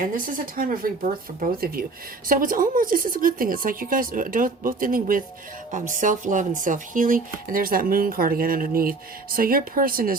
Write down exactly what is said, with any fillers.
And this is a time of rebirth for both of you. So it's almost, this is a good thing. It's like you guys are both dealing with um, self-love and self-healing. And there's that moon card again underneath. So your person is